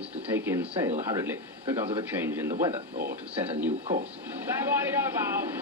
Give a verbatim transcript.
to take in sail hurriedly because of a change in the weather or to set a new course. Stand by to go, bow.